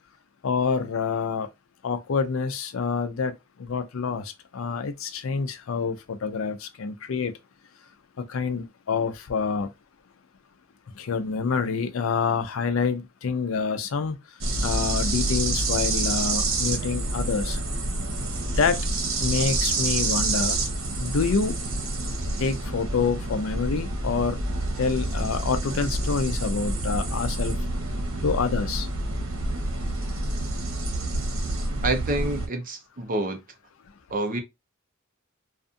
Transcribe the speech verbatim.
or uh, awkwardness uh, that got lost. Uh, it's strange how photographs can create a kind of uh, cured memory, uh, highlighting uh, some uh, details while uh, muting others. That makes me wonder, do you take photo for memory or tell uh, or to tell stories about uh, ourselves to others? I think it's both. Uh, we